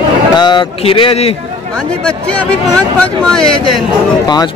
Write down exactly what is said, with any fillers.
खीरे है जी? हाँ जी, बच्चे अभी पाँच पाँच माह एज है। पाँच